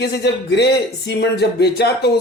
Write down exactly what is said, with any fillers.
किसी जब grey cement जब बेचा तो